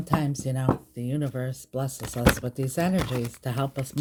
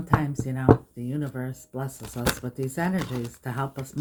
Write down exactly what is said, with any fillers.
Sometimes, you know, the universe blesses us with these energies to help us